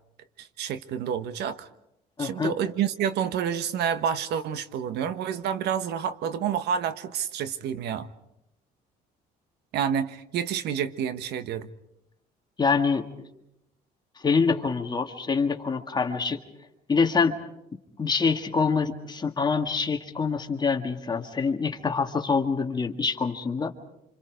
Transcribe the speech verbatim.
şeklinde olacak. Hı Şimdi hı. o cinsiyet ontolojisine başlamış bulunuyorum. O yüzden biraz rahatladım ama hala çok stresliyim ya. Yani yetişmeyecek diye endişe ediyorum. Yani senin de konun zor, senin de konun karmaşık. Bir de sen bir şey eksik olmasın, aman bir şey eksik olmasın diyen bir insansın. Senin ne kadar hassas olduğunu da biliyorum iş konusunda.